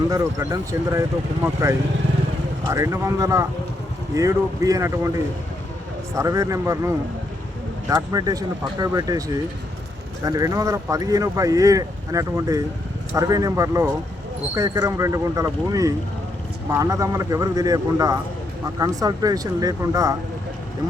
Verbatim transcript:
అందరూ గడ్డం చంద్రయ్యతో కుమ్మక్కాయి ఆ రెండు వందల ఏడు బి అనేటువంటి సర్వే నెంబర్ను డాక్యుమెంటేషన్ పక్కకు పెట్టేసి దాన్ని రెండు వందల పదిహేను బై ఏ అనేటువంటి సర్వే నెంబర్లో ఒక ఎకరం రెండు గుంటల భూమి మా అన్నదమ్ములకు ఎవరికి తెలియకుండా మా కన్సల్టేషన్ లేకుండా